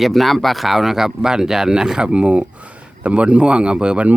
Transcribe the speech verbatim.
เก็บน้ำปลาขาวนะครับบ้านจันทร์นะครับหมู่ตำบลม่วงอำเภอบ้าน